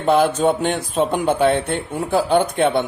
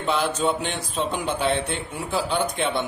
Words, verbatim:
बाद जो आपने स्वप्न बताए थे उनका अर्थ क्या बनता